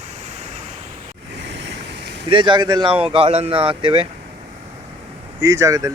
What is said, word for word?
ಇದೇ ಜಾಗದಲ್ಲಿ ನಾವು ಗಾಳನ್ನು ಹಾಕ್ತೇವೆ, ಈ ಜಾಗದಲ್ಲಿ.